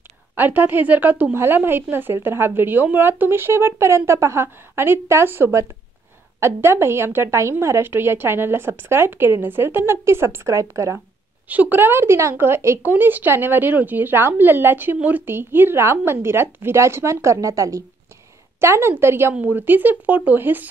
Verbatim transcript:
अर्थात हे जर का तुम्हाला माहीत नसेल तर हा व्हिडिओ मुळात तुम्ही शेवटपर्यंत पहा आणि त्याचसोबत अद्यापही आमच्या टाइम महाराष्ट्र या चॅनलला सबस्क्राईब केले नसेल तर नक्की सबस्क्राईब करा। शुक्रवार दिनांक एकोणीस जानेवारी रोजी रामलल्लाची मूर्ती ही राम मंदिरात विराजमान करण्यात आली। त्यानंतर या मूर्तीचे फोटो हे